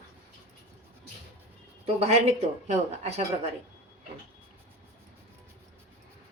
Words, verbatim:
तो बाहेर निघतो. हे बघा अशा प्रकारे.